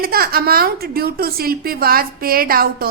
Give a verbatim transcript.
The amount due to Shilpi was paid out on